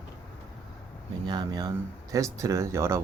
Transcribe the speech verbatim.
왜냐하면 테스트를 여러